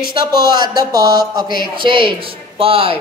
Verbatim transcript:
Exchange na po, at the back. Okay, exchange. Five.